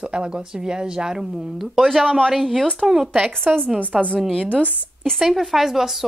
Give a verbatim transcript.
ela gosta de viajar o mundo. Hoje ela mora em Houston, no Texas, nos Estados Unidos, e sempre faz doações